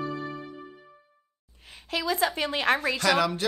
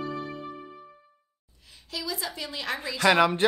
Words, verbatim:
Hey, what's up, family? I'm Rachel. And I'm Joe.